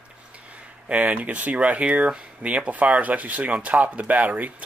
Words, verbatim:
And you can see right here, the amplifier is actually sitting on top of the battery.